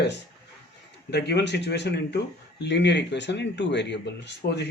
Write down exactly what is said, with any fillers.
the given situation into linear equation in two variables. Suppose